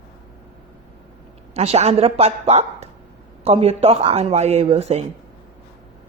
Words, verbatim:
Als je andere pad pakt, kom je toch aan waar je wil zijn.